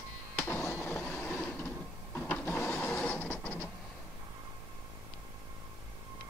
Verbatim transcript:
(no speech)